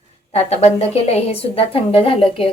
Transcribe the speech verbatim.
आता बंद केलंय, हे सुद्धा थंड झालं की